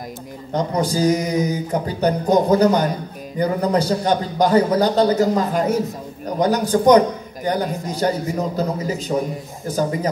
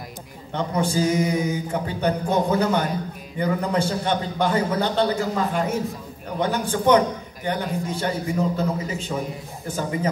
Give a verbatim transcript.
Tapos si Kapitan Coco naman, meron naman siyang kapitbahay, wala talagang makain, walang support. Kaya lang hindi siya ibinoto ng eleksyon. Sabi niya,